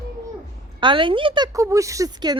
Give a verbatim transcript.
Ale nie tak, Kubuś, wszystkie